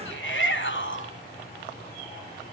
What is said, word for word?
(no speech)